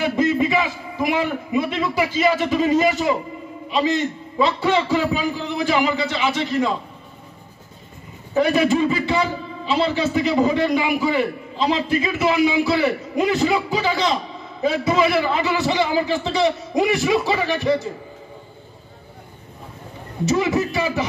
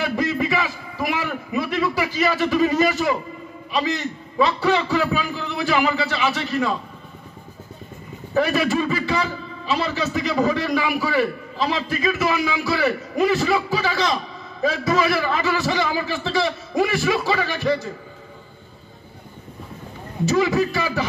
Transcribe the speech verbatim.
বিকাশ তোমার নথিভুক্ত কি আছে তুমি নিয়ে এসো, আমি অক্ষরে অক্ষরে প্রমাণ করে দেবো যে আমার কাছে আছে কিনা। এই যে জুলফিকার আমার কাছ থেকে ভোটের নাম করে, আমার টিকিট দেওয়ার নাম করে উনিশ লক্ষ টাকা এই দু হাজার আঠারো সালে আমার কাছ থেকে উনিশ লক্ষ টাকা খেয়েছে জুলফিকার।